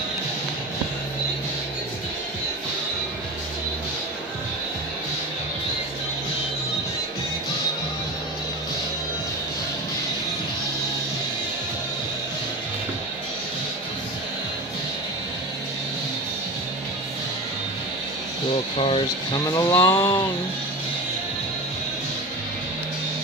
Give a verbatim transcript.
Little cars coming along.